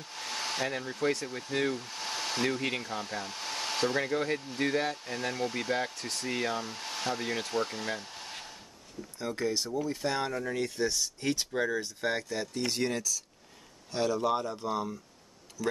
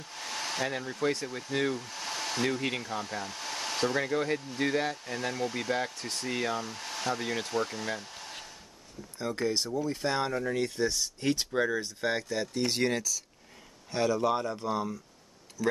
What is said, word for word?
and then replace it with new new heating compound. So we're going to go ahead and do that, and then we'll be back to see um, how the unit's working then. Okay, so what we found underneath this heat spreader is the fact that these units had a lot of um,